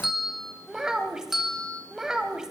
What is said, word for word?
Mouse. Mouse.